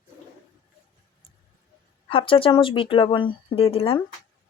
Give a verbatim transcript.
half চা চামচ bit লবণ দিয়ে দিলাম,